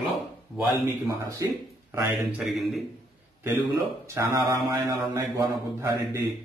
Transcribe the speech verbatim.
వాల్మీకి మహర్షి రాయడం జరిగింది. తెలుగులో చాలా రామాయణాలు ఉన్నాయి. గోన బుద్ధారెడ్డి